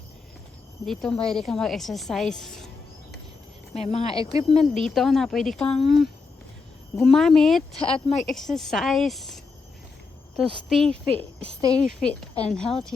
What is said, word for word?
Dito pwede kang mag-exercise. May mga equipment dito na pwede kang gumamit at mag-exercise to stay fit, stay fit and healthy.